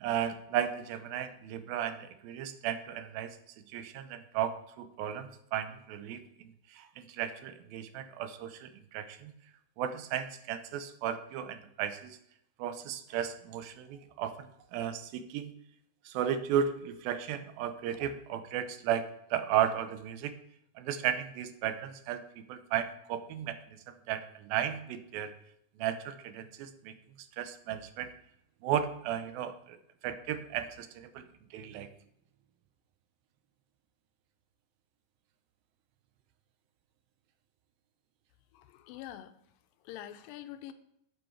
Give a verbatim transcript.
Uh, like the Gemini, Libra, and the Aquarius tend to analyze situations and talk through problems, finding relief in intellectual engagement or social interaction. Water signs Cancer, Scorpio, and the Pisces process stress emotionally, often uh, seeking solitude, reflection, or creative outlets like the art or the music. Understanding these patterns help people find coping mechanisms that align with their natural tendencies, making stress management more, uh, you know, effective and sustainable in daily life. Yeah, lifestyle routine